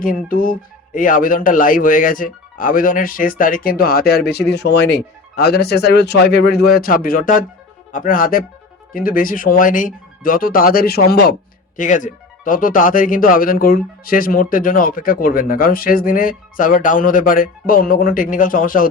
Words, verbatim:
কিন্তু এই আবেদনটা লাইভ হয়ে গেছে। আবেদনের শেষ তারিখ কিন্তু হাতে আর বেশি দিন সময় নেই। আবেদনের শেষ তারিখ হলো ছয় ফেব্রুয়ারি দু হাজার ছাব্বিশ, অর্থাৎ আপনার হাতে কিন্তু বেশি সময় নেই। যত তাড়াতাড়ি সম্ভব, ঠিক আছে, তত তাড়াতাড়ি কিন্তু আবেদন করুন। শেষ মুহূর্তের জন্য অপেক্ষা করবেন না, কারণ শেষ দিনে সার্ভার ডাউন হতে পারে বা অন্য কোনো টেকনিক্যাল সমস্যা